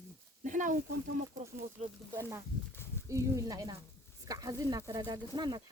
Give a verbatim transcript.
نحنا ونكم تمكروا نوصلوا بدنا إيو لنا إنا سكع حزيننا ترجعنا نتح